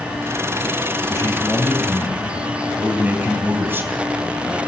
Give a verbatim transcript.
She's wanted and coordinating orders.